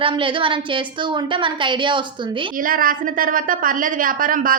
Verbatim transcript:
లేదు, మనం చేస్తూ ఉంటే మనకు ఐడియా వస్తుంది. ఇలా రాసిన తర్వాత పర్లేదు వ్యాపారం బాగా